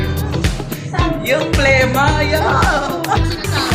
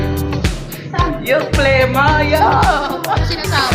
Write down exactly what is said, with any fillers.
Yung plema, yeah!